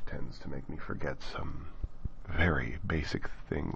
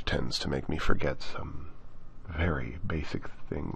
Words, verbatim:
tends to make me forget some very basic things